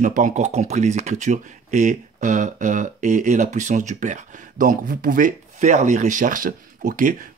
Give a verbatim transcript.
n'a pas encore compris les Écritures et, euh, euh, et, et la puissance du Père. Donc, vous pouvez faire les recherches, ok?